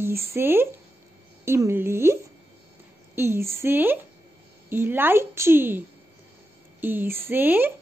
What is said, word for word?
ई से इमली, ई से इलायची, ई से